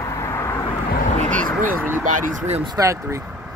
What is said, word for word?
I mean, these rims, when you buy these rims factory,